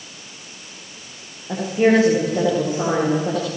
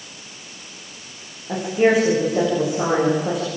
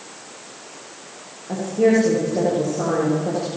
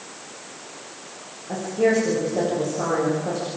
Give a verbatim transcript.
A scarcely perceptible sign of flesh